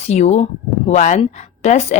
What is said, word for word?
u one plus